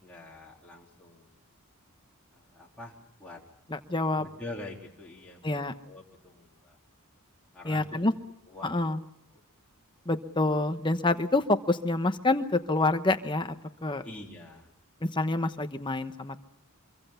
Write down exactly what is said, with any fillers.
Nggak langsung, apa, buat Nggak jawab. aja kayak gitu, iya, buat Iya. jawab itu enggak. Karena Iya, karena butuh waktu heeh. gitu. Betul, dan saat itu fokusnya Mas kan ke keluarga ya atau ke Iya. misalnya Mas lagi main sama